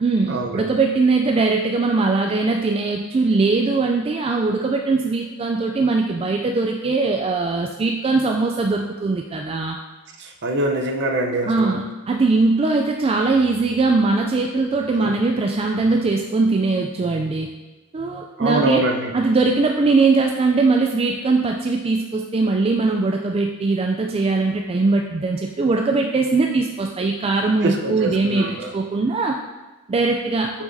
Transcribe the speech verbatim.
హ్మ్. అవునండి. ఉడకబెట్టిందయితే డైరెక్ట్‌గా మనం అలాగైనా తినేయొచ్చు. లేదు అంటే ఆ ఉడకబెట్టిన స్వీట్ కార్న్ తోటి మనకి బయట దొరికే ఆహ్, స్వీట్ కార్న్ సమోసా దొరుకుతుంది కదా! అయ్యో! నిజంగానే అండి ఆ! అసలు. అది ఇంట్లో అయితే చాలా ఈజీగా మన చేతులతోటి మనమే ప్రశాంతంగా చేసుకొని తినేయొచ్చు అండి. సో, నాకే అవునవునండి. అది దొరికినప్పుడు నేనేం చేస్తా అంటే మళ్ళీ స్వీట్ కార్న్ పచ్చివి తీసుకొస్తే మళ్ళీ మనం ఉడకబెట్టి ఇదంతా చేయాలంటే టైం పట్టిద్దని చెప్పి ఉడకబెట్టేసిందే తీసుకొస్తా. ఈ కారం, ఉప్పు ఇదేమి తీసుకొచ్చేస్తున్నారు. ఏపిచ్చుకోకుండా డైరెక్ట్‌గా